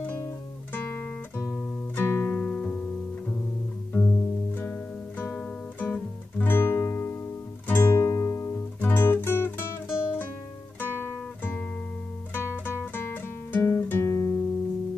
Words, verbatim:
(no speech)